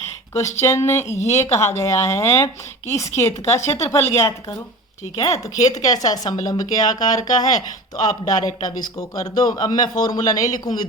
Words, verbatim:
Question ये कहा गया है कि इस खेत का क्षेत्रफल ज्ञात करो। ठीक है, तो खेत कैसा है, समलंब के आकार का है, तो आप डायरेक्ट अब इसको कर दो। अब मैं फॉर्मूला नहीं लिखूंगी,